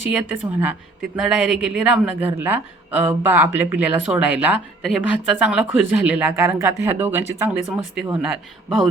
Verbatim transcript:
येतेच म्हणा. तिथनं डायरेक्ट गेली रामनगरला बा आपल्या पिल्याला सोडायला. तर हे भाचा चांगला खुश झालेला, कारण का ह्या दोघांची चांगलीच मस्ती होणार. भाऊ